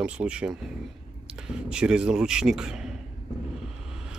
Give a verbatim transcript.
В этом случае через ручник